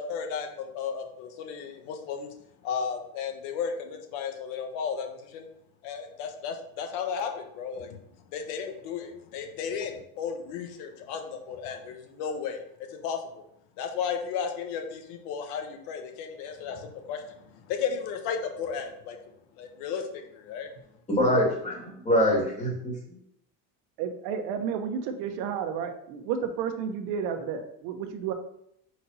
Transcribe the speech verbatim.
paradigm of, of the Sunni Muslims, uh, and they weren't convinced by it, so they don't follow that position. And that's that's that's how that happened, bro. Like they, they didn't do it. They they didn't own research on the Quran. There's no way. It's impossible. That's why if you ask any of these people how do you pray, they can't even answer that simple question. They can't even recite the Quran, like like realistically, right? Right, right. Hey, hey, Amir, when you took your shahada, right? What's the first thing you did after that? What, what you do?